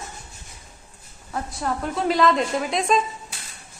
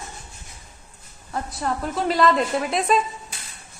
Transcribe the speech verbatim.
अच्छा, बिल्कुल मिला देते बेटे से।